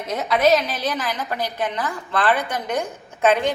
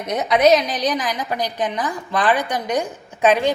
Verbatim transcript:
அதே எண்ணெயிலேயே நான் என்ன பண்ணியிருக்கேன்னா வாழைத்தண்டு, கருவே